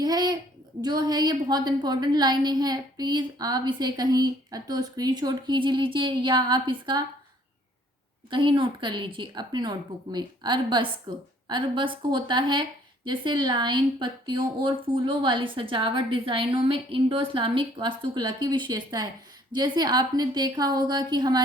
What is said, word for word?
यह जो है ये बहुत इंपॉर्टेंट लाइनें हैं, प्लीज़ आप इसे कहीं तो स्क्रीनशॉट खींच लीजिए या आप इसका कहीं नोट कर लीजिए अपनी नोटबुक में। अरबस्क, अरबस्क होता है जैसे लाइन, पत्तियों और फूलों वाली सजावट डिज़ाइनों में इंडो इस्लामिक वास्तुकला की विशेषता है। जैसे आपने देखा होगा कि हमारे